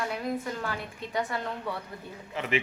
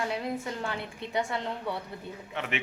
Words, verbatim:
ਨੇ ਵੀ ਸਨਮਾਨਿਤ ਕੀਤਾ, ਸਾਨੂੰ ਬਹੁਤ ਵਧੀਆ ਲੱਗਾ।